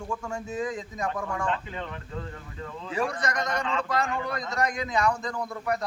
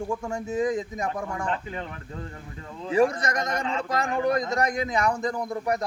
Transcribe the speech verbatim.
ತಗೋತಾನಂದಿ ಎತ್ತಿನ ವ್ಯಾಪಾರ ಮಾಡೋ ದೇವ್ರ ಜಾಗದಾಗ ನೋಡಪ್ಪ ನೋಡು ಇದ್ರಾಗ ಏನ್ ಯಾವಂದೇನು ಒಂದ್ ರೂಪಾಯಿ